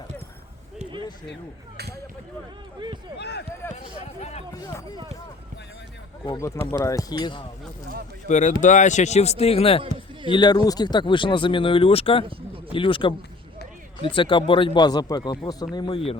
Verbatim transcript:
Выше, Люк. Коблик набирає хід. Передача. Чи встигне Ілля Руських? Так, вийшов на заміну Ілюшка. Ілюшка, Ліцяка боротьба запекла. Просто неймовірно.